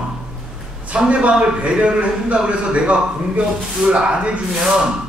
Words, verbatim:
상대방을 배려를 해준다고 해서 내가 공격을 안 해주면